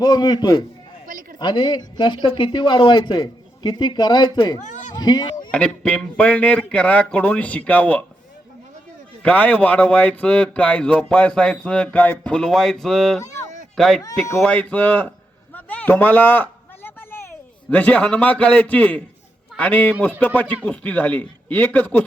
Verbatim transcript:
मिळतोय आणि कष्ट किती वाढवायचंय किती करायचंय ही आणि पिंपळनेरकरांकडून शिकावं. काय वाढवायचं, काय जोपासायचं, काय फुलवायचं, काय टिकवायचं. तुम्हाला जशी हनुमा काळेची आणि मुस्तफाची कुस्ती झाली, एकच कुस्ती